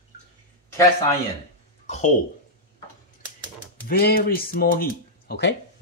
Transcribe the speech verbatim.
Cast iron, coal, very small heat, okay?